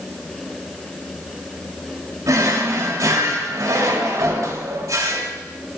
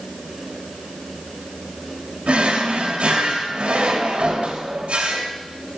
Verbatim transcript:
(no speech)